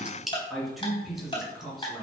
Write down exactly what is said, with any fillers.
I have two pieces of coastline